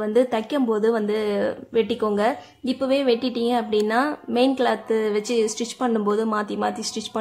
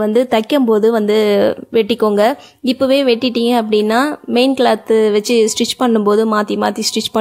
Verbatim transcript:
வந்து தைக்கும் போது வந்து வெட்டிக்கோங்க. இப்போவே வெட்டிட்டீங்க அப்படின்னா மெயின் கிளாத்து வச்சு ஸ்டிச் பண்ணும்போது மாற்றி மாற்றி ஸ்டிச்